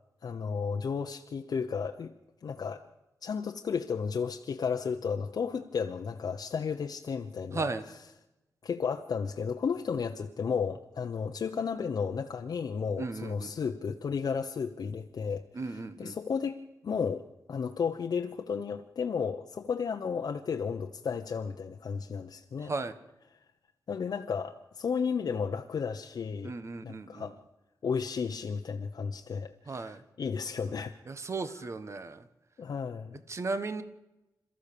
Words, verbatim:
あの、常識というか、うなんか、ちゃんと作る人の常識からすると、あの、豆腐ってあの、なんか、下茹でしてみたいな、はい。結構あったんですけど、この人のやつってもう、あの、中華鍋の中にうんもう、そのスープ、鶏ガラスープ入れて、うんうん。うんうで、そんこでもう、あの、豆腐入れることによっても、そこであの、ある程度温度伝えちゃうみたいな感じなんですようん。ね。はい。なのでなんか、そういう意味でも楽だうんうんうし、なんんか、美味しいし、みたいな感じで、うん。はい。いいですよね。いや、そうっすよね。はえ、い。ちなみに、